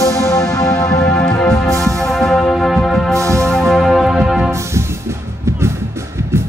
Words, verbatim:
(no speech)